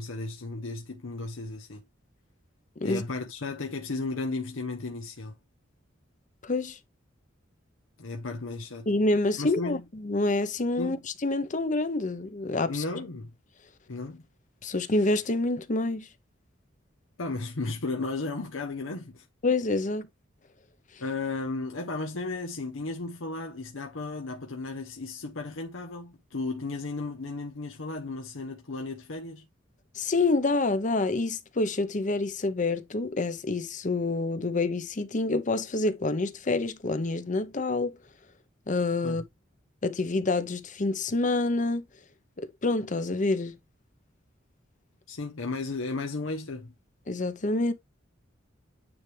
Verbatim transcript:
deste, deste tipo de negócios assim. É a parte chata é que é preciso um grande investimento inicial. Pois. É a parte mais chata. E mesmo assim não, não é assim um investimento tão grande. Há pessoas, não, não. pessoas que investem muito mais. Pá, mas, mas para nós é um bocado grande. Pois, exato. Um, epá, mas também é assim, tinhas-me falado, isso dá para dá para tornar isso super rentável. Tu tinhas ainda, ainda me tinhas falado de uma cena de colónia de férias? Sim, dá, dá. Isso depois, se eu tiver isso aberto, isso do babysitting, eu posso fazer colónias de férias, colónias de Natal, uh, atividades de fim de semana. Pronto, estás a ver? Sim, é mais, é mais um extra. Exatamente.